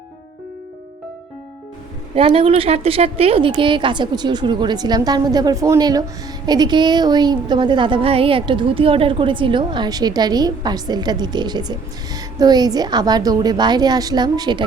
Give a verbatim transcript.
রান্নাগুলো সারতে সারতে ওদিকে কাচাকুচিও শুরু করেছিলাম, তার মধ্যে আবার ফোন এলো। এদিকে ওই তোমাদের দাদাভাই একটা ধুতি অর্ডার করেছিল আর সেটারই পার্সেলটা দিতে এসেছে। তো এই যে আবার দৌড়ে বাইরে আসলাম সেটা